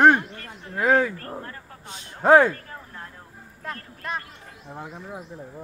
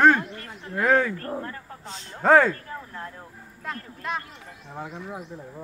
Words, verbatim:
ఎవరికన్నా